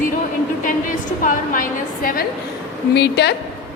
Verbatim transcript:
zero into ten raised to power minus seven meter